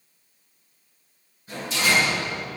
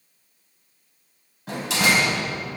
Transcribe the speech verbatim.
(no speech)